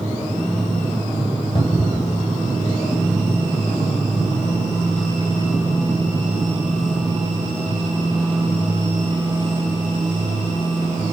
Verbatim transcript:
(no speech)